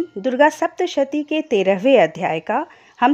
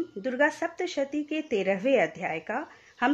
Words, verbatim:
दुर्गा सप्तशती के तेरहवें अध्याय का हम